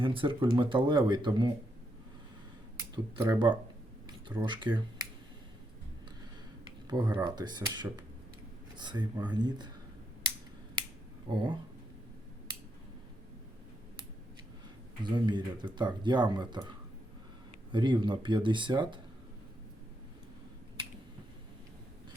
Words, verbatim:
Він циркуль металевий, тому тут треба трошки погратися, щоб цей магніт... О! Заміряти. Так, діаметр рівно п'ятдесят.